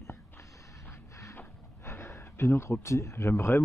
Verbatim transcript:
Pinot trop petit, j'aime vraiment.